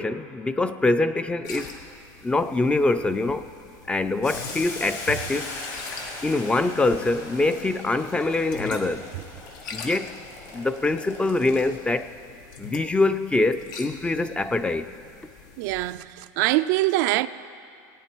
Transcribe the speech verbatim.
because presentation is not universal, you know, and what feels attractive in one culture may feel unfamiliar in another. Yet, the principle remains that visual care increases appetite. Yeah, I feel that